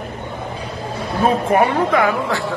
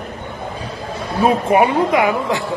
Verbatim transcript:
No colo não dá, não dá.